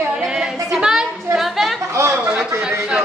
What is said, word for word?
Siman, Lover? Oh, okay, there you go.